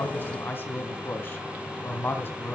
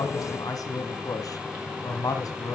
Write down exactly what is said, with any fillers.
Get some isolated bush or a modest grove.